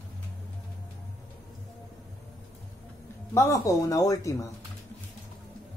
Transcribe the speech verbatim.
Vamos con una última.